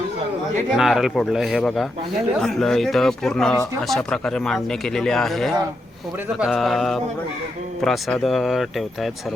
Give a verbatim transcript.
नारळ फोडलं. हे बघा आपलं इथं पूर्ण अशा प्रकारे मांडणी केलेली आहे. आता प्रसाद ठेवतायत सर्व.